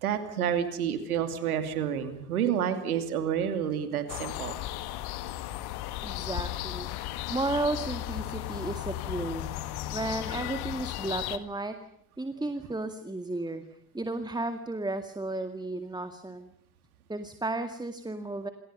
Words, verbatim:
That clarity feels reassuring. Real life is rarely that simple. Exactly. Moral simplicity is appealing. When everything is black and white, thinking feels easier. You don't have to wrestle with nonsense. Conspiracies remove